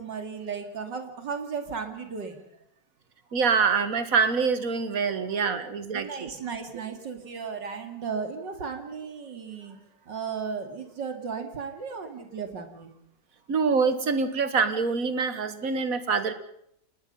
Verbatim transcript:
Mari, like uh, how how's your family doing? Yeah, uh, my family is doing well. Yeah, exactly. Nice, nice, nice to hear. And uh, in your family, uh, it's your joint family or nuclear family? No, it's a nuclear family. Only my husband and my father.